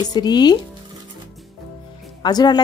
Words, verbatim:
यसरी हजुरहरुलाई